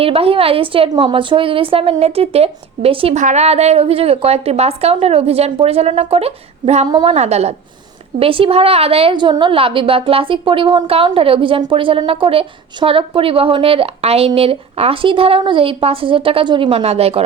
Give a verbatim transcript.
নির্বাহী ম্যাজিস্ট্রেট মোহাম্মদ শহীদুল ইসলামের নেতৃত্বে বেশি ভাড়া আদায়ের অভিযোগে কয়েকটি বাস কাউন্টার অভিযান পরিচালনা করে ভ্রাম্যমাণ আদালত। বেশি ভাড়া আদায়ের জন্য লাবি বা ক্লাসিক পরিবহন কাউন্টারে অভিযান পরিচালনা করে সড়ক পরিবহনের আইনের আশি ধারা অনুযায়ী পাঁচ হাজার টাকা জরিমানা আদায় করা।